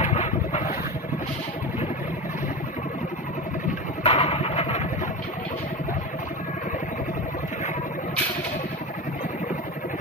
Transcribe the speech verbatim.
(no speech)